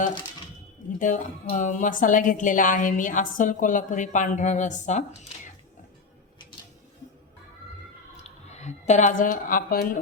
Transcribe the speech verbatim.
इथं मसाला घेतलेला आहे मी अस्सल कोल्हापुरी पांढरा रस्सा. तर आज आपण